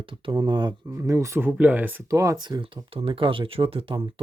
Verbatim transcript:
Тобто вона не усугубляє ситуацію, тобто не каже, що ти там